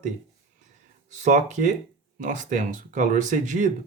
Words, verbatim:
T. Só que nós temos o calor cedido